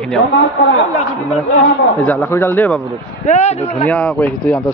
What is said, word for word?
ধুনীয়া জাল লাখৰি জাল দিয়ে বাবু ধুনীয়া কৈ আহিছে